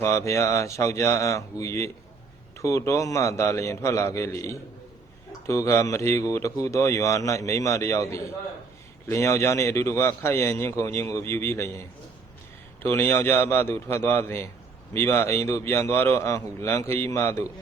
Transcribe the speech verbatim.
ဘာဖျားအားလျှောက်ကြအံ့ဟူ၍ထိုတော်မှသာလျင်ထွက်လာခဲ့လေထိုအခါမထေရကိုတခုသောရွာ၌မိန်းမတစ်ယောက်သည်လင်ယောက်ျားနှင့်အတူတကွခိုက်ရန်ညှင်းခုန်ခြင်းကိုပြုပြီးလျင်ထိုလင်ယောက်ျားအပသို့ထွက်သွားစဉ်မိဘအိမ်သို့ပြန်သွားတော့အံ့ဟုလမ်းခရီးမှသို့